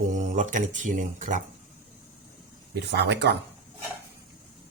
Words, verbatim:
ปรุงรสกันอีกทีหนึ่งครับปิดฝาไว้ก่อน